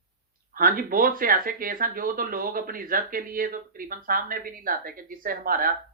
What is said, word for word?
हाँ जी, बहुत से ऐसे केस हैं जो तो लोग अपनी इज्जत के लिए तो तकरीबन सामने भी नहीं लाते कि जिससे हमारा